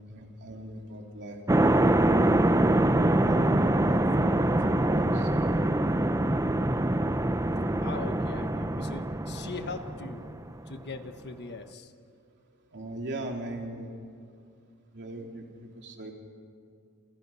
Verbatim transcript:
I would like Ah, okay. So she helped you to get the three D S. Uh, yeah, I mean, yeah, you, you, you could say.